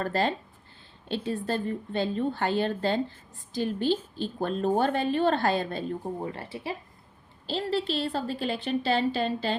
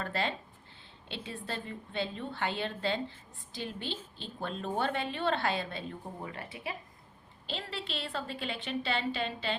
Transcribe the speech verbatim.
than, it is the value higher than, still be equal, lower value और higher value को बोल रहा है, ठीक है. In the case of the collection ten ten ten